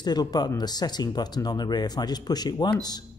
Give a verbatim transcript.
little button, the setting button on the rear, if I just push it once,